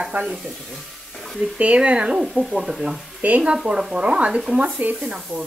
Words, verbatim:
தக்காளி சேர்த்துக்கலாம். இதுக்கு தேவையான உப்பு போட்டுக்கலாம். தேங்காய் போட போகிறோம், அதுக்குமா சேர்த்து நான் போடுறேன்.